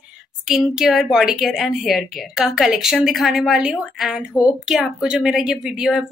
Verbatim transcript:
Skin care, body care and hair care का collection दिखाने वाली हूँ। एंड होप कि आपको जो मेरा ये वीडियो है